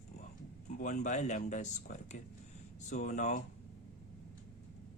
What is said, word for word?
one by lambda square. Okay, so now